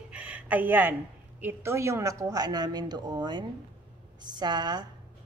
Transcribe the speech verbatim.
Ayan, ito yung nakuha namin doon sa